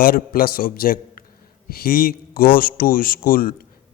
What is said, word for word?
her plus object. He goes to school.